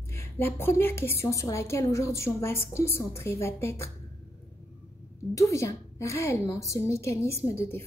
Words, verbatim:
La première question sur laquelle aujourd'hui on va se concentrer va être: d'où vient réellement ce mécanisme de défense?